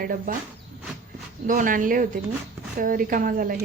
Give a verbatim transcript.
डब्बा दोन आणले होते मी तर रिकामा झाला. हे